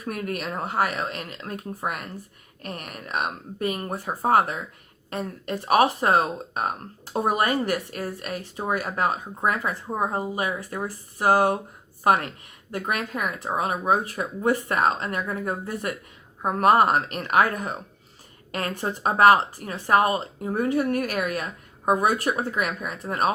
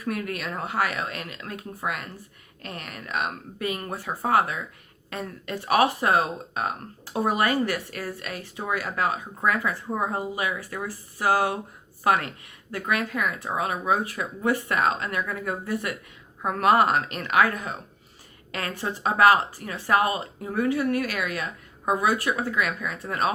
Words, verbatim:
community in Ohio and making friends and um, being with her father. And it's also, um, overlaying this is a story about her grandparents, who are hilarious. They were so funny. The grandparents are on a road trip with Sal, and they're going to go visit her mom in Idaho. And so it's about, you know, Sal, you know, moving to a new area, her road trip with the grandparents, and then also